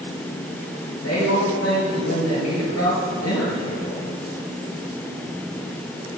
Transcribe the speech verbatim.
Same old thing as when that eight o'clock dinner.